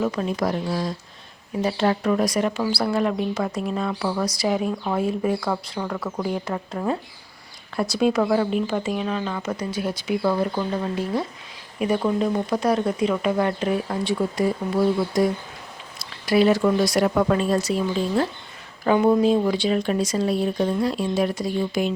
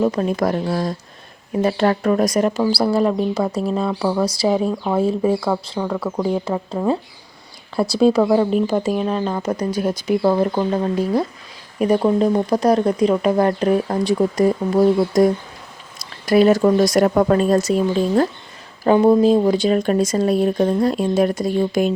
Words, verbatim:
Follow பண்ணி பாருங்கள். இந்த டிராக்டரோட சிறப்பம்சங்கள் அப்படின்னு பார்த்தீங்கன்னா பவர் ஸ்டேரிங், ஆயில் பிரேக் ஆப்ஷனோடு இருக்கக்கூடிய டிராக்டருங்க. ஹெச்பி பவர் அப்படின்னு பார்த்தீங்கன்னா நாற்பத்தஞ்சு ஹெச்பி பவர் கொண்ட வண்டிங்க. இதை கொண்டு முப்பத்தாறு கத்தி ரொட்டவேட்ரு, அஞ்சு கொத்து, ஒம்பது கொத்து ட்ரெய்லர் கொண்டு சிறப்பாக பணிகள் செய்ய முடியுங்க. ரொம்பவுமே ஒரிஜினல் கண்டிஷனில் இருக்குதுங்க. எந்த இடத்துலையும் பெயிண்ட்